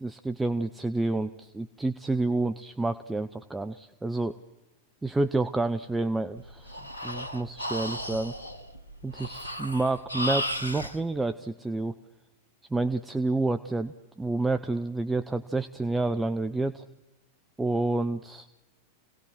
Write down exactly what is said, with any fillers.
es geht ja um die C D und die C D U und ich mag die einfach gar nicht. Also, ich würde die auch gar nicht wählen, mein, muss ich dir ehrlich sagen. Und ich mag Merz noch weniger als die C D U. Ich meine, die C D U hat ja, wo Merkel regiert hat, sechzehn Jahre lang regiert. Und